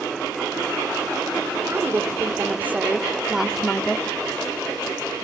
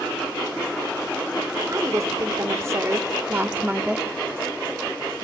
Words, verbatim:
Good internet, sorry, last market.